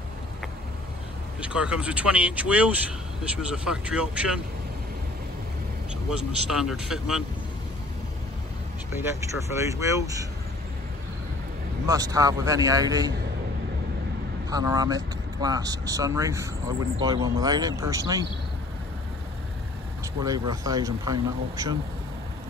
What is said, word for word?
This car comes with twenty inch wheels. This was a factory option, so it wasn't a standard fitment. Just paid extra for those wheels. Must have with any Audi, panoramic glass sunroof. I wouldn't buy one without it personally. That's well over a thousand pound that option.